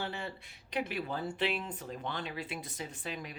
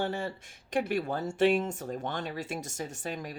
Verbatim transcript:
on it. Could be one thing, so they want everything to stay the same. Maybe